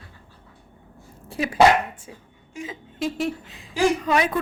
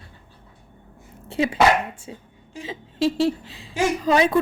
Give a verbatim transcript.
খেপে গেছে হয়